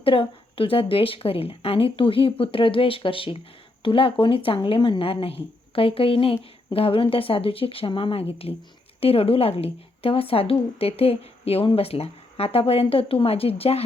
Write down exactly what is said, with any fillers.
पुत्र तुझा द्वेष करील आणि तूही पुत्रद्वेष करशील. तुला कोणी चांगले म्हणणार नाही. कैकेयीने घाबरून त्या साधूची क्षमा मागितली. ती रडू लागली तेव्हा साधू तेथे येऊन बसला. आतापर्यंत तू माझी ज्या